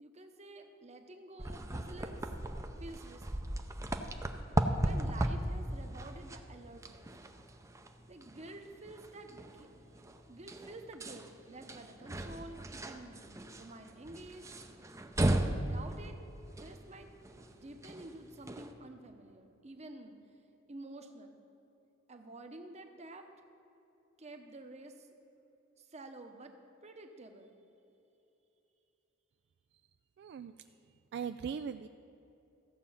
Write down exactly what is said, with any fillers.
You can say letting go excellence feels risky. But when life has rewarded the alertness, like guilt feels that gu- guilt feels the guilt left by the control and remain engaged. Without it, stress might deepen into something unfamiliar, even emotional. Avoiding that depth kept the race shallow but predictable. Hmm, I agree with you.